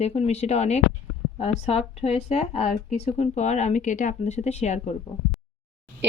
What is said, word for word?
দেখুন মিষ্টিটা অনেক সফট হয়েছে আর কিছুক্ষণ পর আমি কেটে আপনাদের সাথে শেয়ার করব।